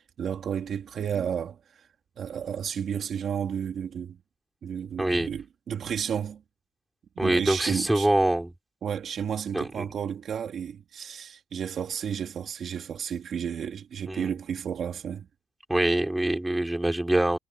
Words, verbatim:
leur corps était prêt à, à, à- à subir ce genre de, de, de, de, de, Oui, de- de pression. Donc, oui, et donc chez, c'est souvent, ouais, chez moi, ce n'était pas donc, encore le cas et j'ai forcé, j'ai forcé, j'ai forcé, puis j'ai, j'ai payé le hmm, prix fort à la fin. oui, oui, oui, oui, j'imagine bien.